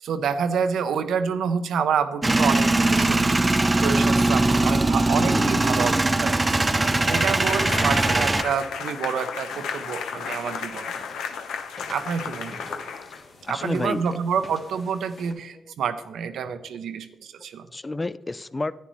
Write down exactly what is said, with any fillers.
So দেখা যায় যে ঐটার জন্য হচ্ছে আমার আব্বুর কিন্তু অনেক অনেক ভা অনেক ভালো অবস্থায়। এটা আমার স্মার্টফোনের একটা খুবই বড় একটা কর্তব্য মানে আমার জীবনে। আপনার কি মনে হয়? আপনার আসলে ভাই জীবনের সবচেয়ে বড় কর্তব্যটা কি স্মার্টফোনের? এটা আমি অ্যাকচুয়ালি জিজ্ঞেস করতে চাচ্ছিলাম। আসলে ভাই স্মার্ট